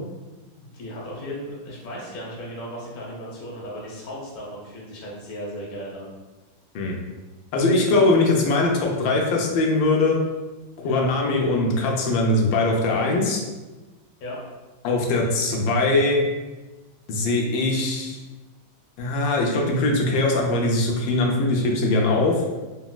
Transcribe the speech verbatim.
Die hat auf jeden ich weiß gar nicht mehr genau, was sie für Animationen hat, aber die Sounds davon fühlen sich halt sehr, sehr geil an. Hm. Also ich glaube, wenn ich jetzt meine Top drei festlegen würde, Kuranami und Katzenwände sind beide auf der eins. Ja. Auf der zwei sehe ich, ja, ich glaube die Pretty to Chaos, einfach weil die sich so clean anfühlt, ich hebe sie gerne auf.